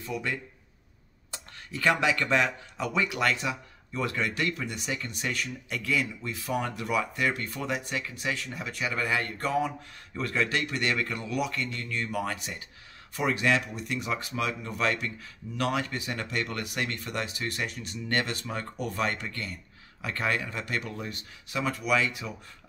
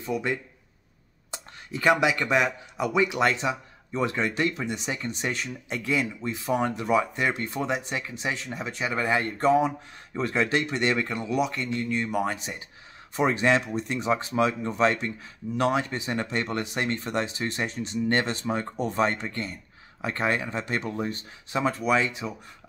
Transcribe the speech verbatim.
four bit. You come back about a week later, you always go deeper in the second session. Again, we find the right therapy for that second session, have a chat about how you've gone. You always go deeper there, we can lock in your new mindset. For example, with things like smoking or vaping, ninety percent of people that see me for those two sessions never smoke or vape again. Okay, and I've had people lose so much weight or